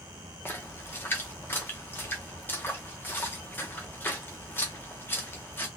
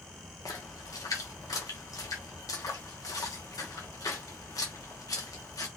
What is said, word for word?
(no speech)